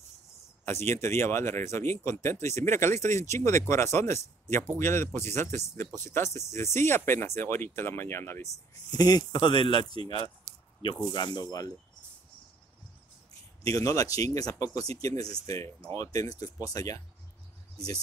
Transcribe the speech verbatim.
Al siguiente día, va, le regresó bien contento. Dice, mira, Calixto, dice un chingo de corazones. ¿Y a poco ya le depositaste? depositaste? Dice, sí, apenas, ahorita en la mañana, dice. Hijo de la chingada. Yo jugando, vale. Digo, no la chingues, ¿a poco sí tienes, este, no, tienes tu esposa ya? Dice,